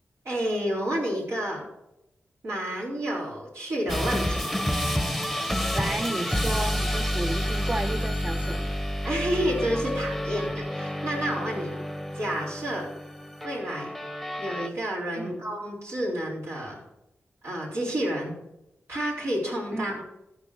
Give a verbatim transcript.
哎，我问你一个蛮有趣的问题。来，你说，你就数一数怪力在想什么？哎，真是讨厌的。那那我问你，假设未来有一个人嗯工智能的呃机器人，它可以充当